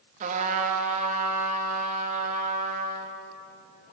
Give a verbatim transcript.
(no speech)